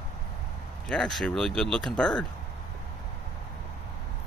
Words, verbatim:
You're actually a really good looking bird.